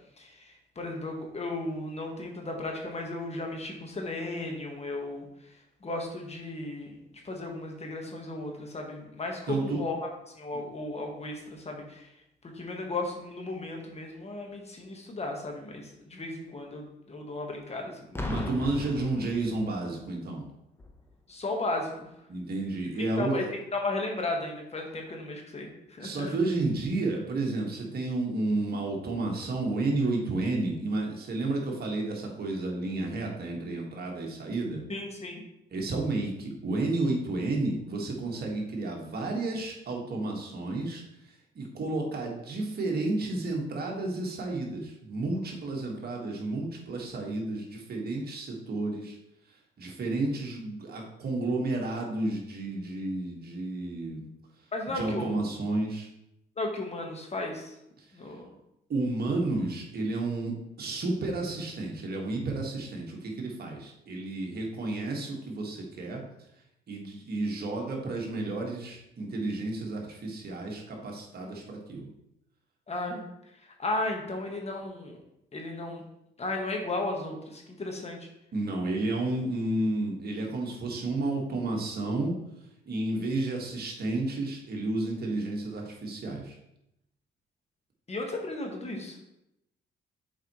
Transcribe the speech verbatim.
Por exemplo, eu, eu não tenho tanta prática, mas eu já mexi com Selenium, eu gosto de, de fazer algumas integrações ou outras, sabe? Mais Então como tu, hobby, assim, ou, ou algo extra, sabe? Porque meu negócio no momento mesmo é a medicina e estudar, sabe? Mas de vez em quando eu, eu dou uma brincada, assim. mas tu manja de um JSON básico, então. Só o básico. Entendi. Tem É que dar uma, tem algo. que dar uma relembrada ainda, que faz tempo que eu não mexo com isso aí. Só que hoje em dia, por exemplo, você tem um- uma automação, o N oito N, ima- você lembra que eu falei dessa coisa linha reta entre entrada e saída? Sim, sim. Esse é o Make. O N oito N, você consegue criar várias automações e colocar diferentes entradas e saídas, múltiplas entradas, múltiplas saídas, diferentes setores, diferentes ah, conglomerados de, de, de, Mas não é de o que o, automações. não é o que o Humanos faz? No... Humanos, ele é um super assistente, ele é um hiperassistente. O que que ele faz? Ele reconhece o que você quer e, e joga para as melhores inteligências artificiais capacitadas para aquilo. Ah, ah, então ele não. Ele não. Ah, não é igual às outras. Que interessante. Não, ele é um, um- ele é como se fosse uma automação e em vez de assistentes, ele usa inteligências artificiais. E onde você aprendeu tudo isso?